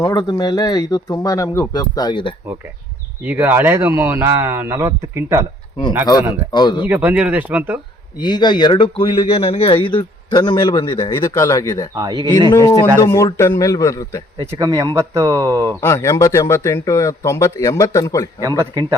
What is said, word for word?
ನೋಡಿದ ಮೇಲೆ ಇದು ತುಂಬಾ ನಮ್ಗೆ ಉಪಯುಕ್ತ ಆಗಿದೆ. ಓಕೆ, ಈಗ ಹಳೇದು ನಲವತ್ತು ಕ್ವಿಂಟಾಲ್ ಈಗ ಬಂದಿರೋದು ಎಷ್ಟು ಬಂತು? ಈಗ ಎರಡು ಕುಯ್ಲಿಗೆ ನನಗೆ ಐದು ಟನ್ ಮೇಲೆ ಬಂದಿದೆ, ಐದು ಕಾಲ ಆಗಿದೆ. ಇನ್ನು ಒಂದು ಮೂರು ಟನ್ ಮೇಲೆ ಬರುತ್ತೆ, ಹೆಚ್ಚು ಕಮ್ಮಿ ಎಂಬತ್ತು ಎಂಬತ್ತು ಎಂಬತ್ತೆಂಟು ತೊಂಬತ್ತು ಎಂಬತ್ತು ಅನ್ಕೊಳ್ಳಿ, ಎಂಬತ್ತು ಕ್ವಿಂಟಾಲ್.